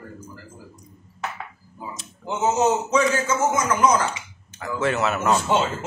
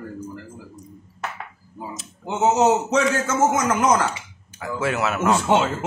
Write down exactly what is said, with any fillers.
Ngon. Ôi, quên cái các bố con nòng non à? À, quên ngoài nòng non.